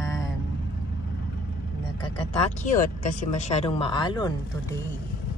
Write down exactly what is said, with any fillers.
Nakakatakot kasi masyadong maalon today.